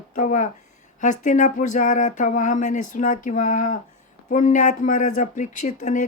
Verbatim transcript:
तो वह हस्तिनापुर जा रहा था। वहाँ मैंने सुना कि वहाँ पुण्यात्मा राजा परीक्षित अनेक